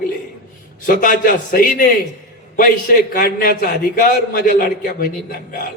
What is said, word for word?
स्वतःच्या सहीने पैसे काढण्याचा अधिकार माझ्या लाडक्या बहिणींना मिळाला.